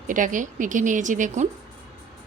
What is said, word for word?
এটাকে মেখে নিয়েছি দেখুন।